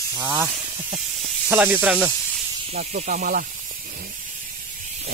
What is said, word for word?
हा चला मित्रांनो लागतो कामाला.